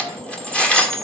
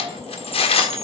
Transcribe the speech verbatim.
(no speech)